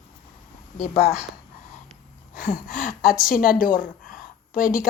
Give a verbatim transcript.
'Di ba? At senador, pwede ka